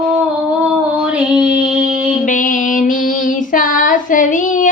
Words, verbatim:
રે બેની સાસરી